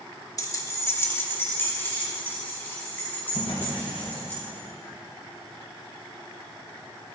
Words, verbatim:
(no speech)